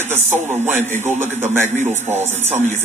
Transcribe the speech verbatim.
The solar went and go look at the Magnetos balls and tell me if